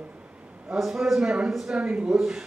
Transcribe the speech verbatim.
As far as my understanding goes,